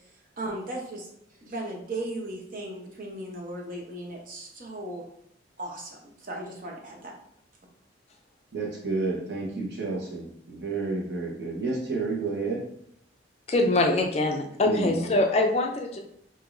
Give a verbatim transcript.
Um, that's just been a daily thing between me and the Lord lately, and it's so awesome. So I just wanted to add that. That's good. Thank you, Chelsea. Very, very good. Yes, Terry, go ahead. Good morning again. Okay, so I wanted to